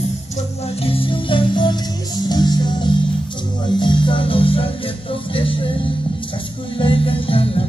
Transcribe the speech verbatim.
Cuando allí se hundan mis susan, cuando allí los alientos de ser, casco y la